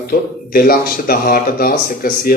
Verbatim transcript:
දෙලක්ෂ දහඅට හදාස් එකසිය